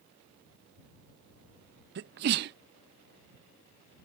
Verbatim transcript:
(no speech)